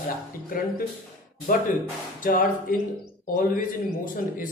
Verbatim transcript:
static current, but charge in always in motion is